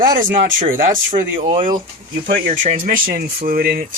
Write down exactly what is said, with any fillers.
That is not true. That's for the oil. You put your transmission fluid in it